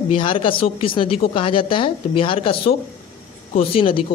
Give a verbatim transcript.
बिहार का शोक किस नदी को कहा जाता है? तो बिहार का शोक कोसी नदी को